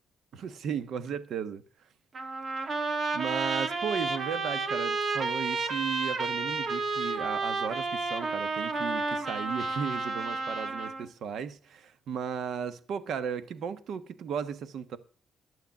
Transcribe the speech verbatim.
Sim, com certeza. Mas, pô, Ivo, verdade, cara, tu falou isso e agora eu nem me liguei que a- as horas que são, cara, eu tenho que, que sair aqui e resolver umas paradas mais pessoais. Mas, pô, cara, que bom que tu, que tu gosta desse assunto.